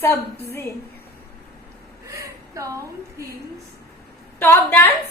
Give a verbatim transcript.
Sabzi. Tom thinks. Top dance.